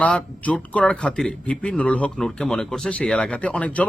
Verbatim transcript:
জোট করার খাতিরে ভিপি নুরুল হক নূরকে মনে করছে সেই এলাকাতে অনেক জন